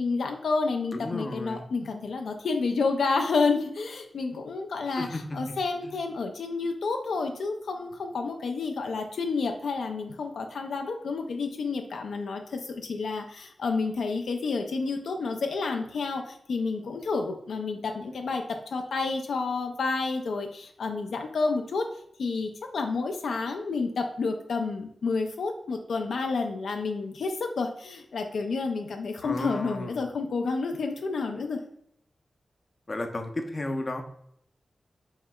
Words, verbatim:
Mình giãn cơ này, mình tập Đúng mấy cái nó rồi. mình cảm thấy là nó thiên về yoga hơn. Mình cũng, gọi là, ờ, xem thêm ở trên YouTube thôi chứ không không có một cái gì, gọi là, chuyên nghiệp, hay là mình không có tham gia bất cứ một cái gì chuyên nghiệp cả, mà nó thật sự chỉ là, ờ, mình thấy cái gì ở trên YouTube nó dễ làm theo thì mình cũng thử. Mà mình tập những cái bài tập cho tay, cho vai, rồi, ờ, mình giãn cơ một chút thì chắc là mỗi sáng mình tập được tầm mười phút, một tuần ba lần là mình hết sức rồi. Là, kiểu như là, mình cảm thấy không thở nổi nữa Ờ. rồi, không cố gắng được thêm chút nào nữa rồi. Vậy là tuần tiếp theo đó